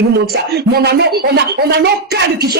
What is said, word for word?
Nous montre ça. Mon amour, on a, on a nos cadres qui sont